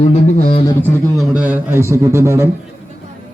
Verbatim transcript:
ലഭിച്ചിരിക്കുന്നത് നമ്മുടെ ഐഷക്കുട്ടി മാഡം.